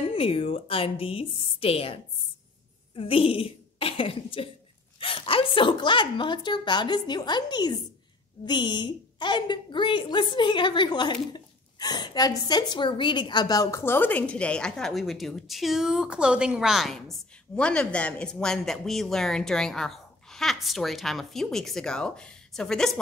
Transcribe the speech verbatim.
New undies stance. The end. I'm so glad Monster found his new undies. The end. Great listening, everyone. Now, since we're reading about clothing today, I thought we would do two clothing rhymes. One of them is one that we learned during our hat story time a few weeks ago. So for this one,